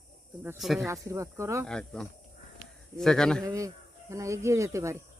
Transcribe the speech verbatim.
তোমরা সবাই আশীর্বাদ করো একদম সেখানে এগিয়ে যেতে পারি।